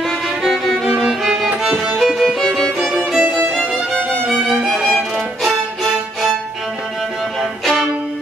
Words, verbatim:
(no speech)